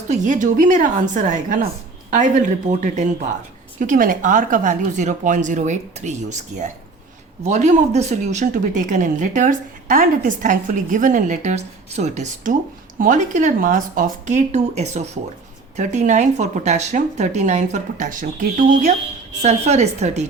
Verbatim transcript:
तो ये जो भी मेरा आंसर आएगा ना, I will report it in बार, क्योंकि मैंने आर का value zero point zero eight three use किया है. Volume of the solution to be taken in liters, and it is thankfully given in liters, so it is two. Molecular mass of K two S O four, thirty-nine for potassium, thirty-nine for potassium, K two हो गया. Sulfur is thirty-two.